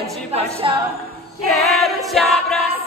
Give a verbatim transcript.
De paixão, quero te abraçar.